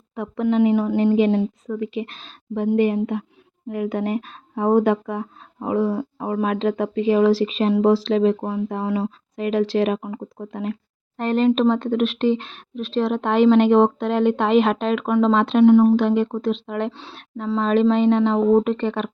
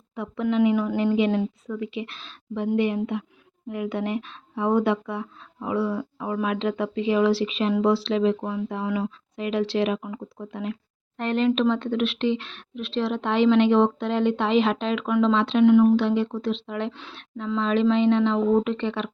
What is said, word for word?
ತಪ್ಪನ್ನು ನೀನು ನಿನಗೆ ನೆನಪಿಸೋದಕ್ಕೆ ಬಂದೆ ಅಂತ ಹೇಳ್ತಾನೆ. ಹೌದಕ್ಕ, ಅವಳು ಅವಳು ಮಾಡಿರೋ ತಪ್ಪಿಗೆ ಅವಳು ಶಿಕ್ಷೆ ಅನುಭವಿಸ್ಲೇಬೇಕು ಅಂತ ಅವನು ಸೈಡಲ್ಲಿ ಚೇರ್ ಹಾಕೊಂಡು ಕೂತ್ಕೋತಾನೆ. ಸೈಲೆಂಟು ಮತ್ತು ದೃಷ್ಟಿ ದೃಷ್ಟಿಯವರ ತಾಯಿ ಮನೆಗೆ ಹೋಗ್ತಾರೆ. ಅಲ್ಲಿ ತಾಯಿ ಹಠ ಹಿಡ್ಕೊಂಡು ಮಾತ್ರೆನ ನುಂಗ್ದಂಗೆ ಕೂತಿರ್ತಾಳೆ. ನಮ್ಮ ಅಳಿಮಯ್ಯನ ನಾವು ಊಟಕ್ಕೆ ಕರ್